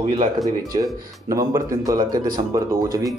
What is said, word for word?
चौबी ਲੱਖ ਦੇ ਵਿੱਚ ਨਵੰਬਰ ਤਿੰਨ ਤੋਂ ਲੈ ਕੇ ਦਸੰਬਰ ਦੋ 'ਚ ਵੀ